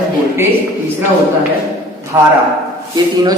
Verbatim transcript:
Voltage, तीसरा होता है धारा। ये तीनों